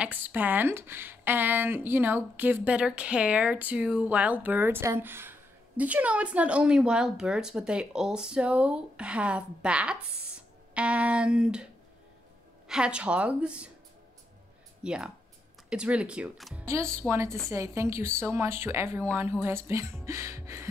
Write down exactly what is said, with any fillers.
expand and, you know, give better care to wild birds. And did you know it's not only wild birds, but they also have bats and hedgehogs? Yeah, it's really cute. I just wanted to say thank you so much to everyone who has been